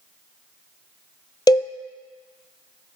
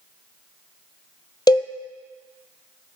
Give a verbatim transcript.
(no speech)